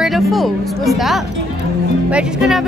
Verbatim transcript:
Florida Falls, what's that? We're just gonna have